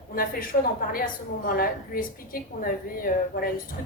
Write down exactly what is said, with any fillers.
On a fait le choix d'en parler à ce moment-là, de lui expliquer qu'on avait euh, voilà, une structure